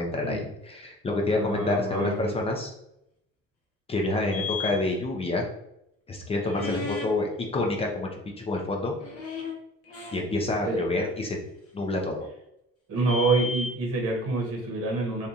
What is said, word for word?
entrar ahí. Lo que te iba a comentar es que algunas personas que viajan en época de lluvia, es quieren tomarse la foto icónica como Machu Picchu con el fondo y empieza a llover y se nubla todo. No, y, y sería como si estuvieran en una